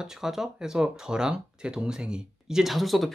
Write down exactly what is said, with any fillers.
같이 가자 해서 저랑 제 동생이 이제 자소서도